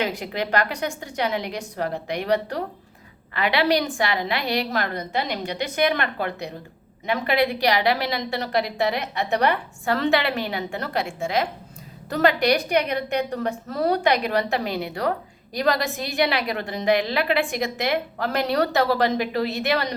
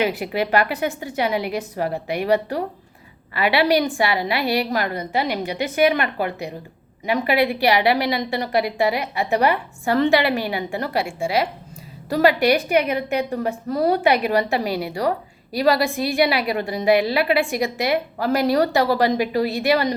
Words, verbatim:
ವೀಕ್ಷಕರೇ, ಪಾಕಶಾಸ್ತ್ರ ಚಾನಲಿಗೆ ಸ್ವಾಗತ. ಇವತ್ತು ಅಡಮೀನು ಸಾರನ್ನು ಹೇಗೆ ಮಾಡೋದು ಅಂತ ನಿಮ್ಮ ಜೊತೆ ಶೇರ್ ಮಾಡ್ಕೊಳ್ತಾ ಇರೋದು. ನಮ್ಮ ಕಡೆ ಇದಕ್ಕೆ ಅಡಮೀನು ಅಂತಲೂ ಕರೀತಾರೆ ಅಥವಾ ಸಮದಳೆ ಮೀನು ಅಂತಲೂ ಕರೀತಾರೆ. ತುಂಬ ಟೇಸ್ಟಿಯಾಗಿರುತ್ತೆ, ತುಂಬ ಸ್ಮೂತ್ ಆಗಿರುವಂಥ ಮೀನಿದು. ಇವಾಗ ಸೀಸನ್ ಆಗಿರೋದ್ರಿಂದ ಎಲ್ಲ ಕಡೆ ಸಿಗುತ್ತೆ. ಒಮ್ಮೆ ನೀವು ತಗೊಬಂದುಬಿಟ್ಟು ಇದೇ ಒಂದು